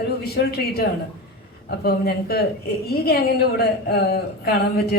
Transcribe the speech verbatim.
ഒരു visual treat ആണ്. അപ്പം ഞങ്ങൾക്ക് ഈ ഗ്യാങ്ങിൻ്റെ കൂടെ കാണാൻ പറ്റിയ